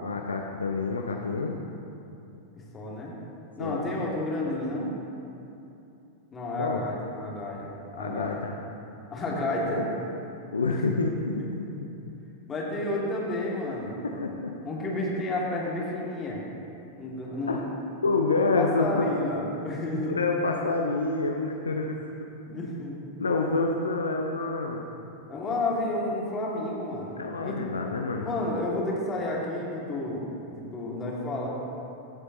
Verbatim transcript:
Ah, cara, eu lembro catando. E só, né? Não, tem outro grande ali, não? Não, é a gaita. A gaita. A gaita. A gaita. Mas tem outro também, mano. Um que o bicho tinha a perna bem fininha. Um, um, um passarinho. Não, passarinho. Não, não, não. É uma ave, um flamingo, mano. E, mano, eu vou ter que sair aqui, que tu, que tu nós fala.